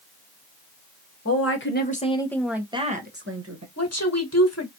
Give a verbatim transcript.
Oh, I could never say anything like that, exclaimed Rebecca. What shall we do for